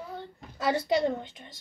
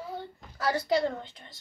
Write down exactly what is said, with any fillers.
Ahora os que demuestro eso.